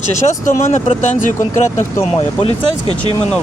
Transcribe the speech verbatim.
Чи зараз до мене претензії конкретно хто має? Поліцейський чи іменно